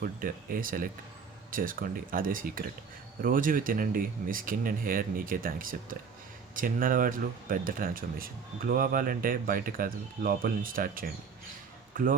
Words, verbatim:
Food ఏ select చేసుకోండి, అదే secret. రోజు ఇవి తినండి, మీ స్కిన్ అండ్ హెయిర్ నీకే థ్యాంక్స్ చెప్తాయి. చిన్న అలవాట్లు పెద్ద ట్రాన్స్ఫర్మేషన్. గ్లో అవ్వాలంటే బయట కాదు, లోపల నుంచి స్టార్ట్ చేయండి. గ్లో